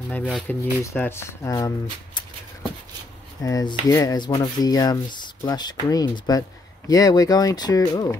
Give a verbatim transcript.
maybe I can use that um, as yeah as one of the um, splash screens. But yeah, we're going to oh